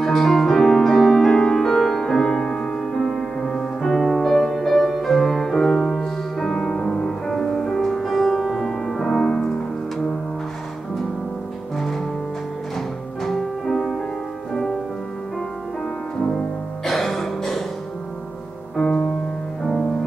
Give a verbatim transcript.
(no speech)